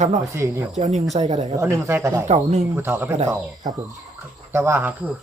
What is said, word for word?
ครับเนาะสี่นิ้วจะเอาหนึ่งใส่ก็ได้ครับเอาหนึ่งใส่ก็ได้เก่าหนึ่งผู้เฒ่าก็เป็นเก่าครับผมแต่ว่าหาคือ